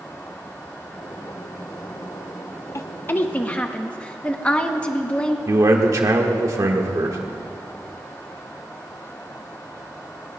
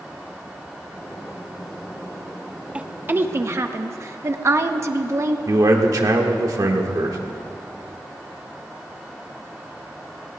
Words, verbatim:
If anything happens, then I am to be blamed. You are the child of a friend of hers.